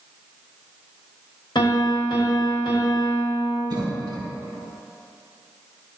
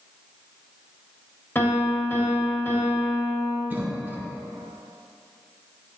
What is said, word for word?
(no speech)